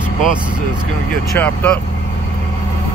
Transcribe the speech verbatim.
This bus is, is going to get chopped up.